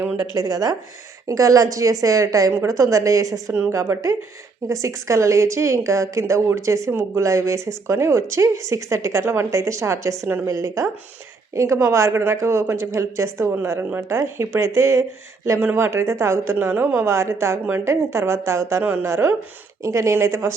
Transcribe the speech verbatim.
ఉండట్లేదు కదా. ఇంకా లంచ్ చేసే టైం కూడా తొందరనే చేసేస్తున్నాను కాబట్టి ఇంకా సిక్స్ కల్లా లేచి ఇంకా కింద ఊడ్చేసి ముగ్గులు అవి వేసేసుకొని వచ్చి సిక్స్ థర్టీకి అట్లా వంట అయితే స్టార్ట్ చేస్తున్నాను మెల్లిగా. ఇంకా మా వారు కూడా నాకు కొంచెం హెల్ప్ చేస్తూ ఉన్నారనమాట. ఇప్పుడైతే లెమన్ వాటర్ అయితే తాగుతున్నాను. మా వారిని తాగమంటే నేను తర్వాత తాగుతాను అన్నారు. ఇంకా నేనైతే ఫస్ట్